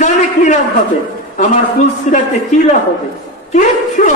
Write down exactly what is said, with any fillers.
জানি কি লাভ হবে, আমার ফুলসিরাতে কি লাভ হবে, কিচ্ছু